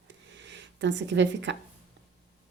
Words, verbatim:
Então, essa aqui vai ficar